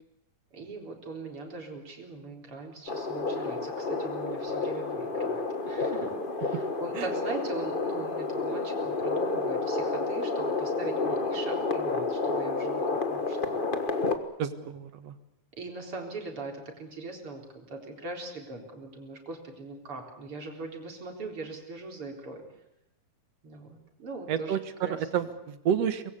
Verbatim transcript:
И вот он меня даже учил, и мы играем. Сейчас ему очень нравится. Кстати, он у меня все время выигрывает. Он, так знаете, он, ну, у меня такой мальчик, он продумывает все ходы, чтобы поставить мне и шах, и мат, чтобы я уже никак не ушла. Здорово. И на самом деле, да, это так интересно, вот когда ты играешь с ребенком, и думаешь, господи, ну как? Ну я же вроде бы смотрю, я же слежу за игрой. Ну, вот. Ну, вот Это тоже очень такая хорошо. Это в будущем